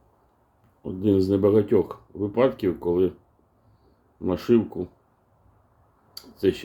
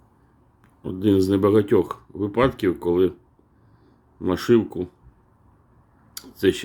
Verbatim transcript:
Один з небагатьох випадків, коли нашивку це ще